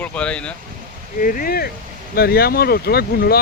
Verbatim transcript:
Ini dari yang mau rodo lagi bunuh